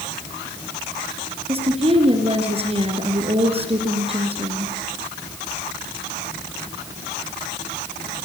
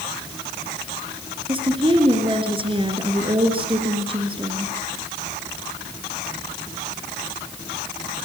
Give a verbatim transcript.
His companion lent his hand on the old stooping gentleman.